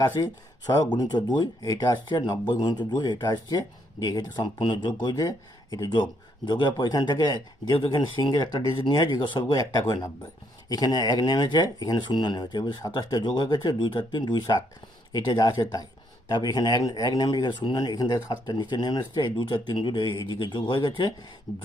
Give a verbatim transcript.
আশি ছয় গুণিত দুই এইটা আসছে নব্বই গুণিত দুই এটা আসছে দিয়ে এটা সম্পূর্ণ যোগ করে দিয়ে এটা যোগ যোগের পর এখান থেকে যেহেতু এখানে সিঙ্গেল একটা ডিজিট নিয়ে আছে সবগুলো একটা করে নামবে এখানে এক নেমেছে এখানে শূন্য নেমেছে এবার সাতাশটা যোগ হয়ে গেছে দুই চার তিন দুই সাত এটা যা আছে তাই তারপর এখানে এক এক নেমে এখানে শূন্য এখান থেকে সাতটা নিচে নেমে এসছে এই দুই চার তিন দুটো এইদিকে যোগ হয়ে গেছে